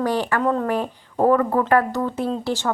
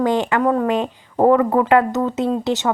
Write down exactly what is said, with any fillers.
মেয়ে এমন মেয়ে ওর গোটা দু তিনটে